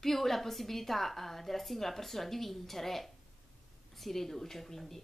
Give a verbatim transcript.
più la possibilità uh, della singola persona di vincere si riduce, quindi